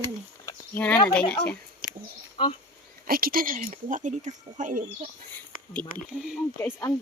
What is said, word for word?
Yan na, naday na siya. Ah. Ay, kita na lang. Kuha tayo dito. Kuha ini. Guys, ang